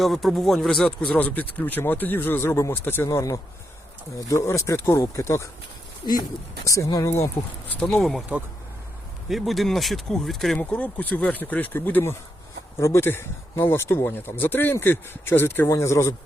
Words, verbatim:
Випробувань в розетку зразу підключимо, а тоді вже зробимо стаціонарно до розпрядкоробки. Так. І сигнальну лампу встановимо. Так. І будемо на щитку, відкриємо коробку, цю верхню кришку, і будемо робити налаштування. Там затримки, час відкривання зразу